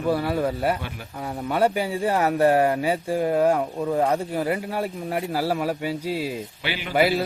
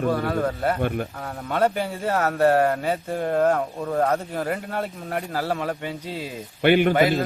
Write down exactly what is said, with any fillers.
ஒன்பது நாள் வரல வரல அந்த மழை பெஞ்சது அந்த நேற்று ஒரு அதுக்கு ரெண்டு நாளைக்கு முன்னாடி நல்ல மழை பெஞ்சு வயல்